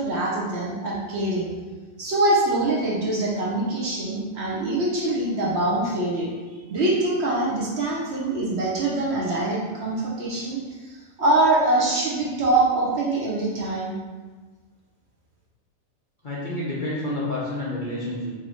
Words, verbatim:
rather than a caring. So I slowly reduced the communication and eventually the bond faded. Do you think our distancing is better than a direct confrontation, or uh, should we talk openly every time? I think it depends on the person and the relationship.